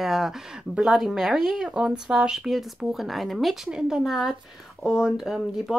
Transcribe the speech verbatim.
der Bloody Mary. Und zwar spielt das Buch in einem Mädcheninternat und ähm, die